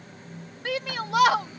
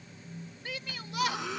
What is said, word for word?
Leave me alone!